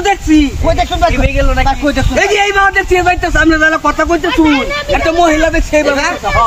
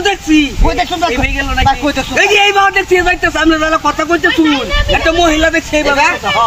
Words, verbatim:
দেখছি কই দেখছ না কই গেল না কই দেখছ এই এই বাবা দেখছি যাইতেছ আমরা যারা কথা কইতে শুন একটা মহিলা দেখছে এই বাবা